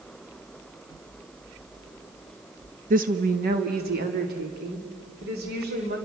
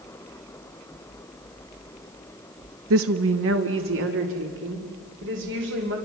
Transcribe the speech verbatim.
This will be no easy undertaking. It is usually much